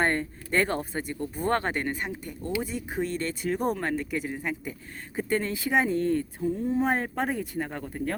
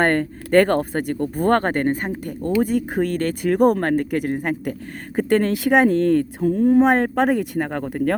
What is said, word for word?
내가 없어지고 무화가 되는 상태, 오직 그 일의 즐거움만 느껴지는 상태. 그때는 시간이 정말 빠르게 지나가거든요.